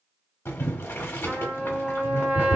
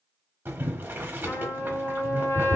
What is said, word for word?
(no speech)